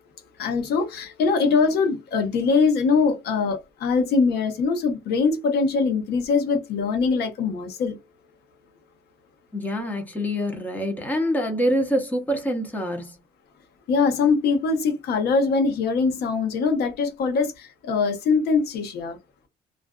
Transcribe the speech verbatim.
Also, you know, it also uh, delays, you know, uh, Alzheimer's, you know, so brain's potential increases with learning like a muscle. Yeah, actually, you're right. And uh, there is a super sensors. Yeah, some people see colors when hearing sounds, you know, that is called as uh, synesthesia.